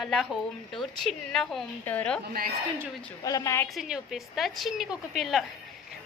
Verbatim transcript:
వాళ్ళ home tour, చిన్న home tour. వాళ్ళ మ్యాక్స్ని చూపించు. వాళ్ళ మ్యాక్స్ని చూపిస్తా. చిన్ని కుక్క పిల్ల